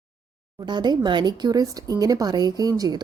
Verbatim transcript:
കൂടാതെ മാനിക്യൂറിസ്റ്റ് ഇങ്ങനെ പറയുകയും ചെയ്തു,